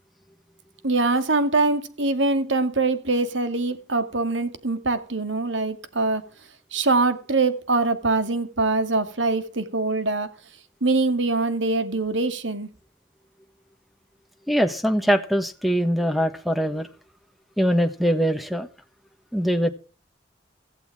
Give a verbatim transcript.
Yeah, sometimes even temporary place a leave a permanent impact, you know, like a short trip or a passing pass of life, they hold a meaning beyond their duration. Yes, some chapters stay in the heart forever, even if they were short. They were